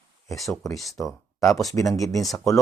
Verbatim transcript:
Hesus Kristo. Tapos binanggit din sa Colossians